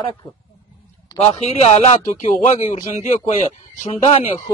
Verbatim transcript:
په اخیری حالاتو کې وغوږی ورژندې کوی شونډانې